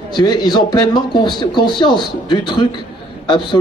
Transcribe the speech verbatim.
Ils ont pleinement conscience du truc absolu.